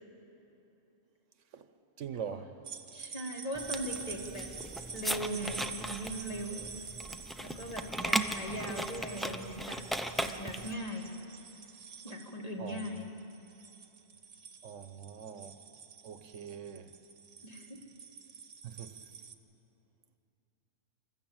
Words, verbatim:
จริงเหรอใช่เพราะว่าตอนเด็กๆแบบเร็วไงวิ่งเร็วแล้วก็แบบการขายาวด้วยดักง่ายดักคนอื่นง่ายอ๋อโอเค